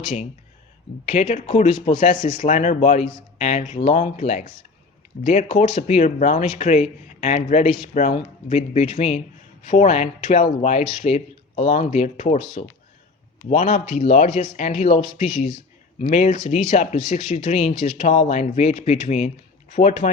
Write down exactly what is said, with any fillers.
Greater kudu possesses slender bodies and long legs. Their coats appear brownish gray and reddish brown with between four and twelve white stripes along their torso. One of the largest antelope species, males reach up to sixty-three inches tall and weigh between four hundred twenty